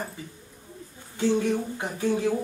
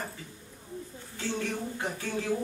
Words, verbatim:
Kengeuka, kengeuka.